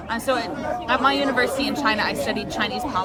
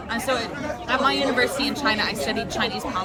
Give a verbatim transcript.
Uh, so at my university in China, I studied Chinese politics.